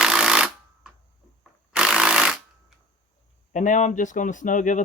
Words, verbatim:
And now I'm just going to snug it